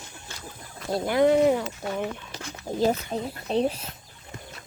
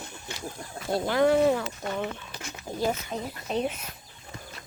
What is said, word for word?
Kailangan natin ayos, ayos, ayos.